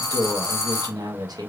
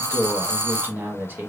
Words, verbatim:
your originality.